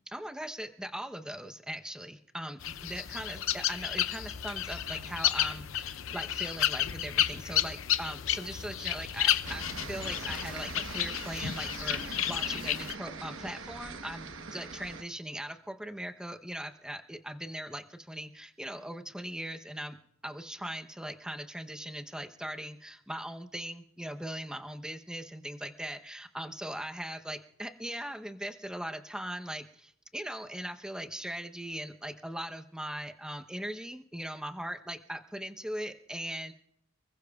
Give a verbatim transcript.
Oh my gosh, that that all of those actually, um, that kind of I know it kinda sums up, like, how I'm, like, feeling, like, with everything, so, like, um, so just to let you know, like, I I feel like I had, like, a clear plan, like, for launching a new pro um, platform. I'm, like, transitioning out of corporate America, you know, I've uh, I've been there, like, for twenty you know, over twenty years, and I'm I was trying to, like, kinda transition into, like, starting my own thing, you know, building my own business and things like that, um, so I have, like yeah, I've invested a lot of time, like, you know, and I feel like strategy and like a lot of my um, energy, you know, my heart, like I put into it. And